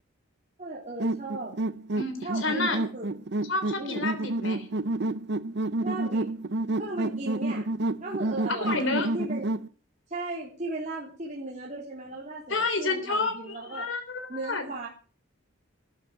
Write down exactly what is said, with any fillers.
เออเออชอบฉันอ่ะชอบชอบกินลาบดิบไหมลาบดิบเพิ่งมากินเนี่ยก็คือเอออร่อยเนอะใช่ที่เป็นลาบที่เป็นเนื้อด้วยใช่ไหมแล้วลาบใช่ฉันชอบเนื้อปลา